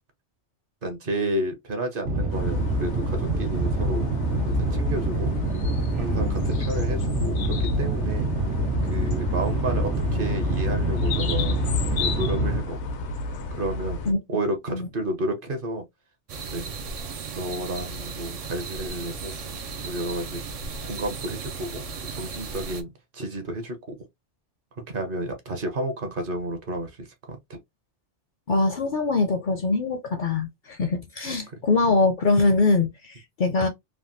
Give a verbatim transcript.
난 제일 변하지 않는 거는 그래도 가족끼리 서로 항상 챙겨주고 항상 같은 편을 해주고 그렇기 때문에 그 마음만을 어떻게 이해하려고 너가 뭐 노력을 해봐. 그러면 오히려 가족들도 노력해서 네, 너랑 뭐잘 지내려고 뭐 여러 가지 공감도 해줄 거고 정신적인 지지도 해줄 거고 그렇게 하면 야- 다시 화목한 가정으로 돌아갈 수 있을 것 같아. 와, 상상만 해도 그거 좀 행복하다. 그래. 고마워. 그러면은 내가